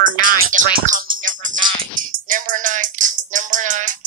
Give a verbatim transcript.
number nine. Everybody call me number nine. Number nine. Number nine.